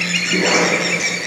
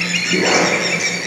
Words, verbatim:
(no speech)